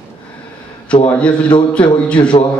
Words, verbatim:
主啊，耶稣基督最后一句说：“